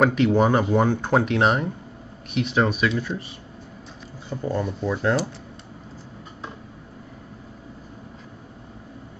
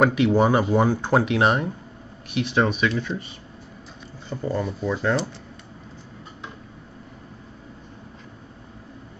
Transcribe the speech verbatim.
twenty-one of one twenty-nine Keystone signatures. A couple on the board now.